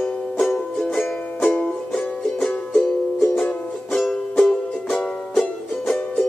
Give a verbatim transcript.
(no speech)